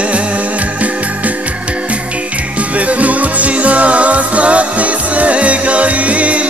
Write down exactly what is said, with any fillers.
ופינות שינה עשתי סגעים